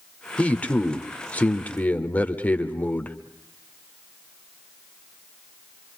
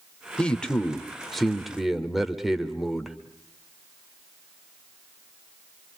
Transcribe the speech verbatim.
He, too, seemed to be in a meditative mood.